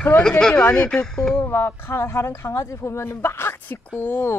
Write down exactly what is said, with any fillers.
그런 얘기 많이 듣고 막 가, 다른 강아지 보면은 막 짖고